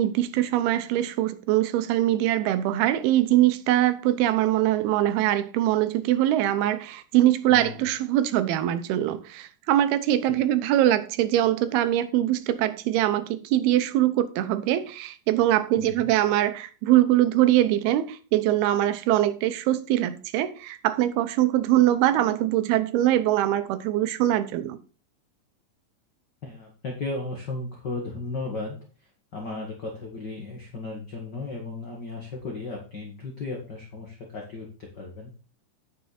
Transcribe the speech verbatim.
নির্দিষ্ট সময় আসলে সোস সোশ্যাল মিডিয়ার ব্যবহার এই জিনিসটার প্রতি আমার মনে মনে হয় আরেকটু মনোযোগী হলে আমার জিনিসগুলো আরেকটু সহজ হবে আমার জন্য। আমার কাছে এটা ভেবে ভালো লাগছে যে অন্তত আমি এখন বুঝতে পারছি যে আমাকে কি দিয়ে শুরু করতে হবে এবং আপনি যেভাবে আমার ভুলগুলো ধরিয়ে দিলেন এজন্য আমার আসলে অনেকটাই স্বস্তি লাগছে। আপনাকে অসংখ্য ধন্যবাদ আমাকে বোঝার জন্য এবং আমার কথাগুলো শোনার জন্য। হ্যাঁ, আপনাকে অসংখ্য ধন্যবাদ আমার কথাগুলি শোনার জন্য এবং আমি আশা করি আপনি দ্রুতই আপনার সমস্যা কাটিয়ে উঠতে পারবেন।